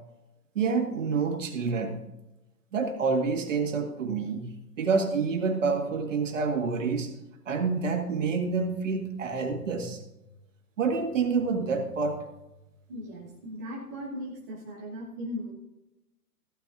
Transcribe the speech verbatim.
Yet, no children. That always stands out to me because even powerful kings have worries and that make them feel helpless. What do you think about that part? Yes, that part makes Dasarada feel